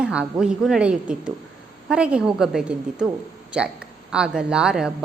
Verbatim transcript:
ಹಾಗೂ ಹೀಗೂ ನಡೆಯುತ್ತಿತ್ತು. ಹೊರಗೆ ಹೋಗಬೇಕೆಂದಿತು ಜಾಕ್. ಆಗ ಲಾರ